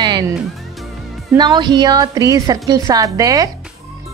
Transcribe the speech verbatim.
Now here three circles are there.